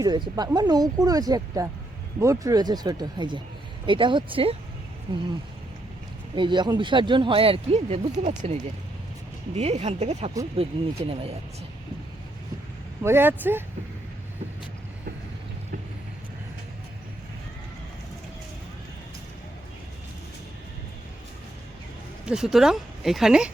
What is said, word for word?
রয়েছে, আমার নৌকো রয়েছে, একটা বোট রয়েছে ছোট। এই যে এটা হচ্ছে এই যে এখন বিসর্জন হয় আর কি, যে বুঝতে পারছেন, এই যে দিয়ে এখান থেকে ঠাকুর নিচে নেমে যাচ্ছে, বোঝা যাচ্ছে। সুতরাং এখানে